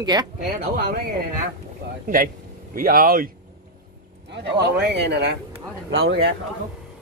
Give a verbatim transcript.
kìa. Kìa đổ ao lấy nghe nè. Cái gì? Quỷ ơi. Đổ ao lấy nghe nè nè. Lâu nữa kìa.